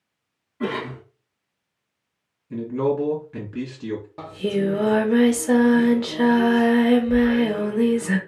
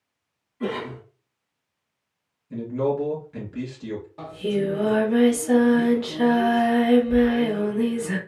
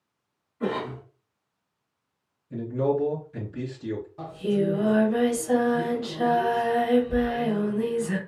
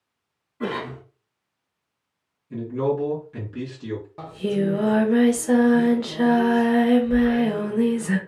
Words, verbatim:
In el globo, en pistio. You are my sunshine, my only sun.